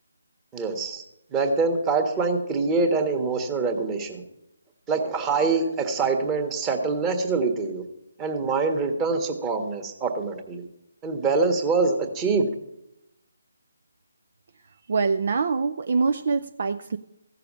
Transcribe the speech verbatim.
Yes. Back then, kite flying create an emotional regulation. Like high excitement settle naturally to you, and mind returns to calmness automatically. And balance was achieved. Well, now emotional spikes